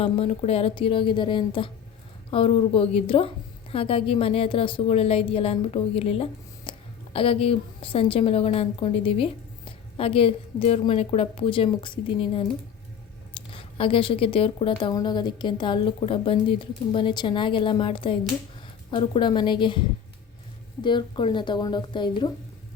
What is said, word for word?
ಅಮ್ಮನೂ ಕೂಡ ಯಾರೋ ತೀರೋಗಿದ್ದಾರೆ ಅಂತ ಅವ್ರ ಊರಿಗೆ ಹೋಗಿದ್ರು. ಹಾಗಾಗಿ ಮನೆ ಹತ್ರ ಹಸುಗಳೆಲ್ಲ ಇದೆಯಲ್ಲ ಅಂದ್ಬಿಟ್ಟು ಹೋಗಿರಲಿಲ್ಲ. ಹಾಗಾಗಿ ಸಂಜೆ ಮೇಲೆ ಹೋಗೋಣ ಅಂದ್ಕೊಂಡಿದ್ದೀವಿ. ಹಾಗೆ ದೇವ್ರ ಮನೆ ಕೂಡ ಪೂಜೆ ಮುಗಿಸಿದ್ದೀನಿ ನಾನು. ಹಾಗೆ ಅಷ್ಟಕ್ಕೆ ದೇವ್ರು ಕೂಡ ತೊಗೊಂಡೋಗೋದಕ್ಕೆ ಅಂತ ಅಲ್ಲೂ ಕೂಡ ಬಂದಿದ್ದರು. ತುಂಬಾ ಚೆನ್ನಾಗೆಲ್ಲ ಮಾಡ್ತಾಯಿದ್ರು. ಅವರು ಕೂಡ ಮನೆಗೆ ದೇವ್ರುಗಳನ್ನ ತೊಗೊಂಡೋಗ್ತಾಯಿದ್ರು.